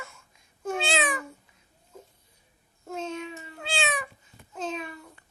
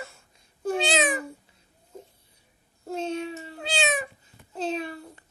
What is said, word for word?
Meow. Meow. Meow. Meow.